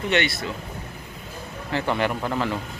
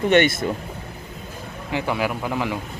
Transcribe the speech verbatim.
Ito guys, oh. Ito, meron pa naman, oh.